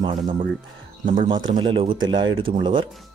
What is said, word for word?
നമ്മൾ നമ്മൾ മാത്രമല്ല ലോകത്തെല്ലായിടത്തുമുള്ളവർ